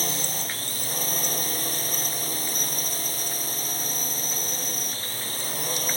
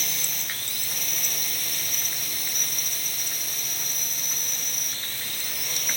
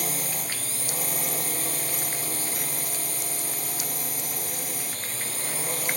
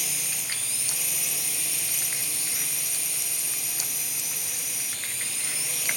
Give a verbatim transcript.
(no speech)